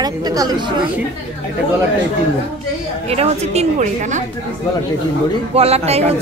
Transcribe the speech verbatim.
আরেকটা কালেকশন, এটা গলাটাই তিন ভরি, এটা হচ্ছে তিন ভরি, তাই না? গলাটাই তিন ভরি, গলাটাই